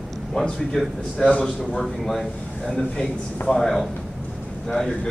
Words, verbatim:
Once we get established the working length and the patency file, now you're good.